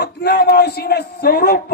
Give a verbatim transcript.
मावशीनं स्वरूप